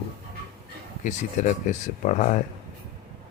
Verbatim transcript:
किसी तरह से पढ़ा है।